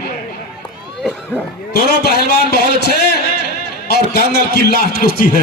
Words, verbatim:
दोनों पहलवान बहुत अच्छे और कांगल की लास्ट कुश्ती है।